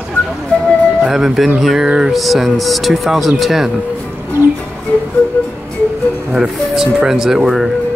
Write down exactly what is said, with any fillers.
I haven't been here since two thousand ten. I had a, some friends that were